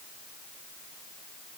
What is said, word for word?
(no speech)